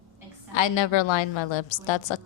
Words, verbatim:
I never line my lips. That's a